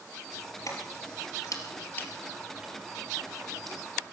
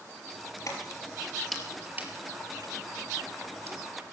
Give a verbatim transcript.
(no speech)